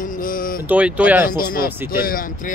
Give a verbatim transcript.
În doi ani a fost folosită.